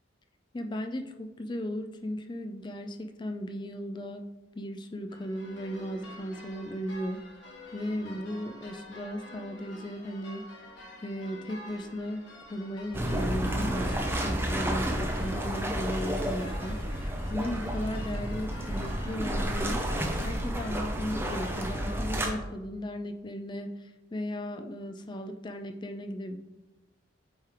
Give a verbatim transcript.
Ya bence çok güzel olur çünkü gerçekten bir yılda bir sürü kadın rahim ağzı kanserinden ölüyor. Ve bu aşılar sadece hani e, tek başına korumaya yetmiyor. Bunu bu kadar değerli ve kıymetli olduğunu herkese anlatmamız gerekiyor. Yani biz de kadın derneklerine veya e, sağlık derneklerine gidip